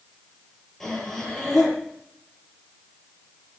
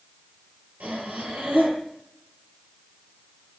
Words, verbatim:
(no speech)